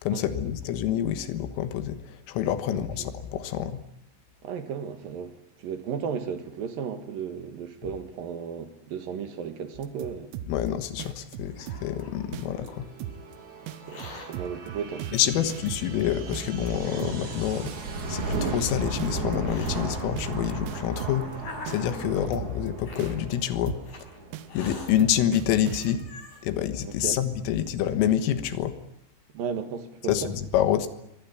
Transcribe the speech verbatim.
Comme ça, les États-Unis, oui, c'est beaucoup imposé. Je crois qu'ils leur prennent au moins cinquante pour cent. Ah oui, quand même, ça va. Tu vas être content, mais ça va te foutre la somme un peu de, de je sais pas, on prend deux cent mille sur les quatre cents, quoi. Ouais, non, c'est sûr que ça fait. Ça fait voilà, quoi. Et je sais pas si tu suivais, euh, parce que bon, euh, maintenant, c'est plus trop ça les teams e-sport. Maintenant, les teams e-sport, je vois, ils jouent plus entre eux. C'est-à-dire qu'avant, aux époques Call of Duty, tu vois, il y avait une team Vitality, et bah ils étaient okay. cinq Vitality dans la même équipe, tu vois. Ouais, maintenant c'est plus ça. Ça se faisait pas,